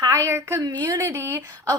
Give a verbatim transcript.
entire community of